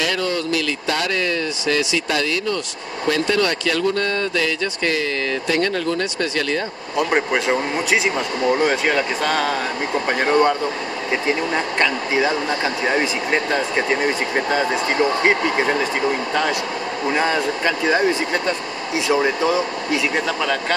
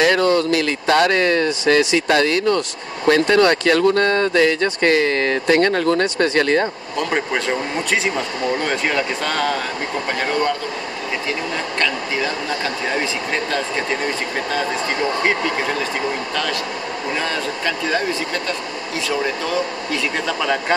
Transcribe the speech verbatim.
militares, eh, citadinos. Cuéntenos aquí algunas de ellas que tengan alguna especialidad. Hombre, pues son muchísimas, como vos lo decías, aquí está mi compañero Eduardo, que tiene una cantidad, una cantidad de bicicletas, que tiene bicicletas de estilo hippie, que es el estilo vintage, una cantidad de bicicletas y sobre todo bicicleta para acá.